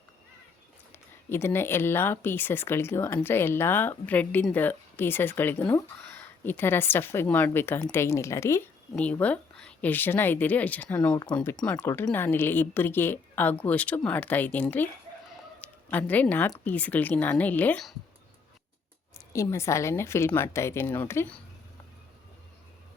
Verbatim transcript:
ಇದನ್ನು ಎಲ್ಲ ಪೀಸಸ್ಗಳಿಗೂ ಅಂದರೆ ಎಲ್ಲ ಬ್ರೆಡ್ಡಿಂದ ಪೀಸಸ್ಗಳಿಗೂ ಈ ಥರ ಸ್ಟಫಿಂಗ್ ಮಾಡಬೇಕಂತ ಏನಿಲ್ಲ ರೀ. ನೀವು ಎಷ್ಟು ಜನ ಇದ್ದೀರಿ ಅಷ್ಟು ಜನ ನೋಡ್ಕೊಂಡ್ಬಿಟ್ಟು ಮಾಡ್ಕೊಳ್ರಿ. ನಾನಿಲ್ಲಿ ಇಬ್ಬರಿಗೆ ಆಗುವಷ್ಟು ಮಾಡ್ತಾಯಿದ್ದೀನಿ ರೀ. ಅಂದರೆ ನಾಲ್ಕು ಪೀಸ್ಗಳಿಗೆ ನಾನು ಇಲ್ಲೇ ಈ ಮಸಾಲೆನೇ ಫಿಲ್ ಮಾಡ್ತಾಯಿದ್ದೀನಿ ನೋಡಿರಿ.